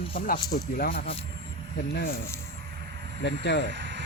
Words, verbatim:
สำหรับฝึกอยู่แล้วนะครับเทรนเนอร์เรนเจอร์